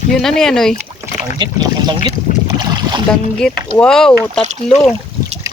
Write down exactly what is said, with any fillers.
Yun, ano yan, oy? Danggit, danggit. Danggit. Wow, tatlo.